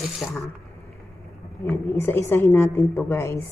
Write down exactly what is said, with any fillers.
isa ha. Yan, isa-isahin natin to guys.